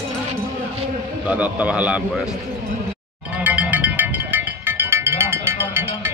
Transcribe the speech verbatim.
Taitaa ottaa vähän lämpöä.